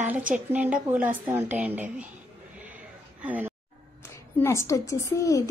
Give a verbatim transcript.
చాలా చెట్టు నిండా పూలు వస్తూ ఉంటాయండి అవి. అదే నెక్స్ట్ వచ్చేసి